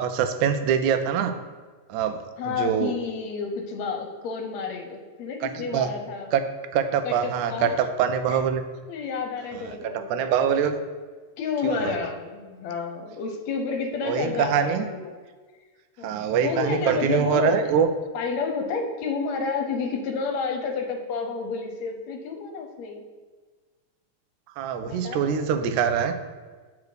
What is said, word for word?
और सस्पेंस दे दिया था ना। अब हाँ जो कि कुछ बा, कौन मारेगा, तूने किसने कटप्पा मारा था। कट कटप्पा हाँ कटप्पा, कटप्पा ने बाहुबली मुझे याद आ रहा है हाँ थोड़ा सा। कटप्पा ने बाहुबली को क्यों क्यों मारा। मारा। हाँ उसके ऊपर कितना वही चल रहा था कहानी। फिर वो। हाँ हाँ वही वो मुझे कहानी नहीं कंटिन्यू हो रहा है वो। फाइंड आउट होता है क्यों मारा, क्योंकि कितना लाल था कटप्पा बाहुबली से, फिर क्यों मारा उसने। हाँ वही पता है। स्टोरी सब दिखा रहा है।